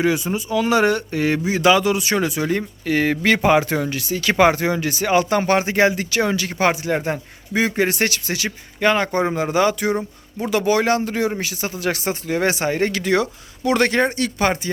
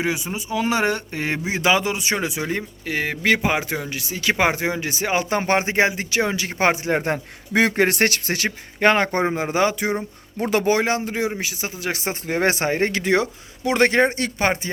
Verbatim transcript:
görüyorsunuz. Onları daha doğrusu şöyle söyleyeyim. Bir parti öncesi, iki parti öncesi, alttan parti geldikçe önceki partilerden büyükleri seçip seçip yan akvaryumlara dağıtıyorum. Burada boylandırıyorum. İşte satılacak satılıyor vesaire gidiyor. Buradakiler ilk partiye